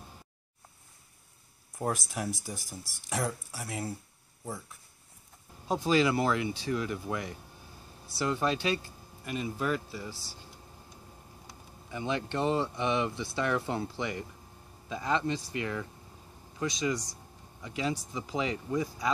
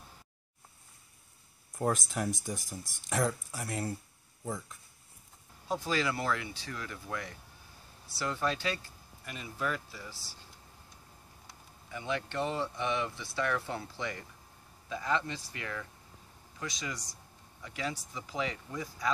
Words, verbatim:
Force times distance. Er, I mean, work. Hopefully in a more intuitive way. So if I take and invert this and let go of the styrofoam plate, the atmosphere pushes against the plate with